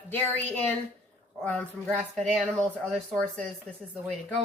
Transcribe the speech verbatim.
dairy in um, from grass-fed animals or other sources, this is the way to go.